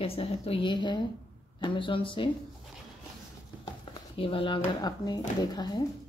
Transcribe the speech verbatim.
कैसा है। तो ये है अमेज़ॉन से, ये वाला अगर आपने देखा है